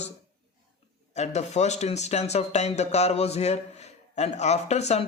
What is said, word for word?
at the first instance of time the car was here, and after some